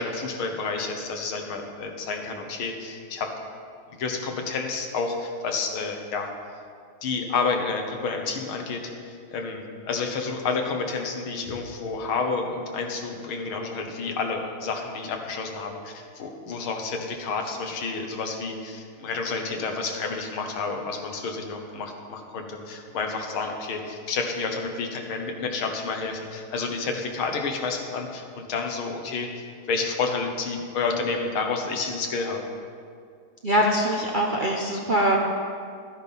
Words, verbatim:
im Fußballbereich jetzt, dass ich, sage ich mal, äh, zeigen kann, okay, ich habe eine gewisse Kompetenz auch, was äh, ja, die Arbeit in einer Gruppe, in einem Team angeht. Ähm, also ich versuche alle Kompetenzen, die ich irgendwo habe, und einzubringen, genauso halt wie alle Sachen, die ich abgeschlossen habe, wo, wo es auch Zertifikate, zum Beispiel sowas wie Rettungssanitäter, was ich freiwillig gemacht habe, was man zusätzlich noch gemacht, machen konnte, um einfach zu sagen, okay, ich beschäftige mich auch damit, wie ich kann mit Menschen optimal helfen. Also die Zertifikate gebe ich meistens an und dann so, okay, welche Vorteile zieht euer Unternehmen daraus, dass ich diesen Skill habe. Ja, das finde ich auch echt super